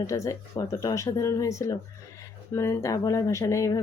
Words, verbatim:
এটা যে কতটা অসাধারণ হয়েছিল মানে তা বলার ভাষা নেই।